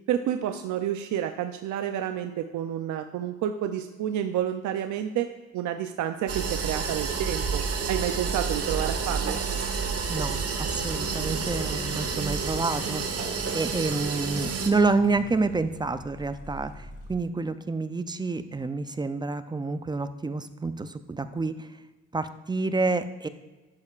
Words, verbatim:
per cui possono riuscire a cancellare veramente con un con un colpo di spugna involontariamente una distanza che si è creata nel tempo. Hai mai pensato di provare a farlo? No, assolutamente non ci ho mai provato e, ehm, non l'ho neanche mai pensato in realtà. Quindi quello che mi dici eh, mi sembra comunque un ottimo spunto su- da cui partire e